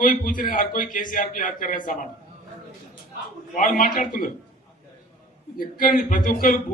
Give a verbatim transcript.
कोई पूछ रहे हर कोई केसीआर को याद कर रहे सामान వాళ్ళు మాట్లాడుతున్నారు ఎక్కడ ప్రతి ఒక్కరు